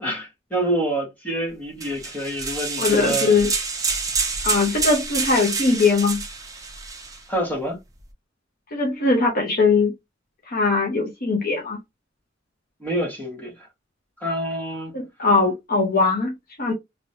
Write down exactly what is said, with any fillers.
要不我接谜底也可以，如果你或者是啊、呃，这个字它有性别吗？它有什么？这个字它本身它有性别吗？没有性别。嗯。哦哦，娃算